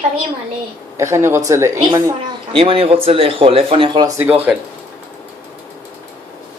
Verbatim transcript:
אני מלא. איך אני רוצה ל... אם אני רוצה לאכול, איפה אני יכול להשיג אוכל?